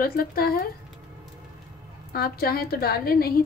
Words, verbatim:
लगता है आप चाहें तो डाल लें, नहीं